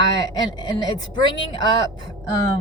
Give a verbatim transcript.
I, and, and it's bringing up um,